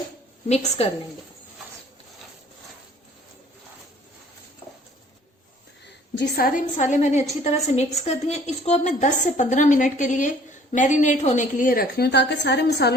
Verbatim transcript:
Mix कर लेंगे। जी सारे मसाले मैंने अच्छी तरह से मिक्स कर दिए। इसको अब मैं दस से पंद्रह मिनट के लिए मैरिनेट होने के लिए रख रही हूँ ताकि सारे मसालों